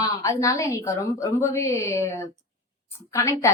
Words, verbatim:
அதனால எங்களுக்கு ரொம்ப ரொம்பவே கனெக்ட்